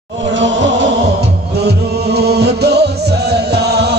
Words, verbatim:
दरूद